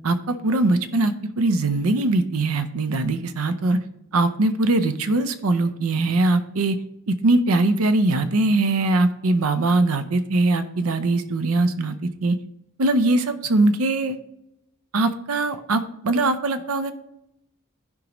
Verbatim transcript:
आपका पूरा बचपन, आपकी पूरी ज़िंदगी बीती है अपनी दादी के साथ और आपने पूरे रिचुअल्स फ़ॉलो किए हैं, आपके इतनी प्यारी-प्यारी यादें हैं, आपके बाबा गाते थे, आपकी दादी स्टोरियाँ सुनाती थी। मतलब ये सब सुन के आपका आप मतलब आपको लगता होगा